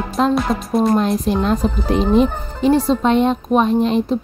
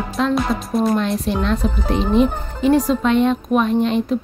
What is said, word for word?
tepung maizena seperti ini. Ini supaya kuahnya itu